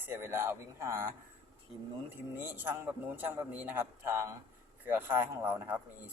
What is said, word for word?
เสียเวลาวิ่งหาทีมนู้นทีมนี้ช่างแบบนู้นช่างแบบนี้นะครับทางเครือข่ายของเรานะครับมี